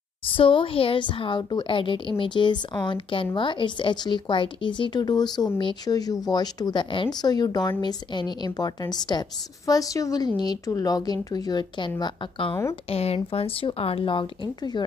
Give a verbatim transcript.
So here's how to edit images on Canva. It's actually quite easy to do, so make sure you watch to the end so you don't miss any important steps. First, you will need to log into your Canva account, and once you are logged into your